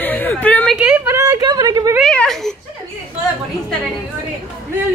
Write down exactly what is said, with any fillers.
Pero me quedé parada acá para que me vea. Yo la vi de joda por Instagram y